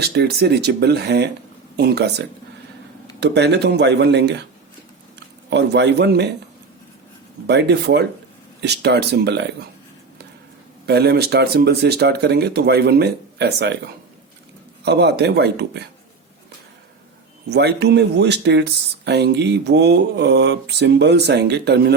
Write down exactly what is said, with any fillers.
State से reachable हैं उनका सेट। तो पहले तो हम वाई वन लेंगे और वाई वन में बाय डिफॉल्ट स्टार्ट सिंबल आएगा। पहले हम स्टार्ट सिंबल से स्टार्ट करेंगे तो वाई वन में ऐसा आएगा। अब आते हैं वाई टू पे। वाई टू में वो स्टेट्स आएंगी, वो सिंबल्स आएंगे, टर्मिनल